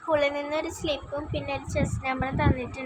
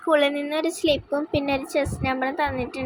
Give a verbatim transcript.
സ്കൂളിൽ നിന്നൊരു സ്ലിപ്പും പിന്നെ ഒരു ചെസ് നമ്പറും തന്നിട്ടുണ്ട്.